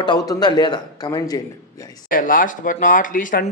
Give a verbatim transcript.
అవుతుందా లేదా కమెంట్ చేయండి guys. Last but not least